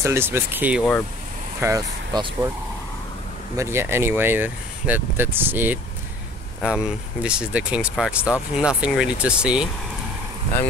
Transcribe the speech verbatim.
Elizabeth Quay or Perth passport. But yeah, anyway, that that's it. Um, this is the Kings Park stop. Nothing really to see. I'm